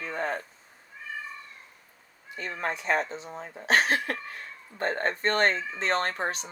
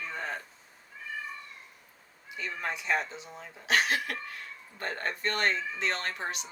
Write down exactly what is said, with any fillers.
do that. Even my cat doesn't like that. But I feel like the only person